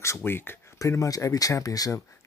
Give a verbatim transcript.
next week. Pretty much every championship